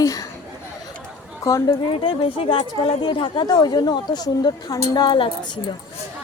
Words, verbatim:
খণ্ডগিরিটায় বেশি গাছপালা দিয়ে ঢাকা, তো ওই জন্য অত সুন্দর ঠান্ডা লাগছিল।